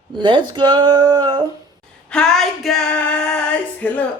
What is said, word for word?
Let's go. Hi guys. Hello.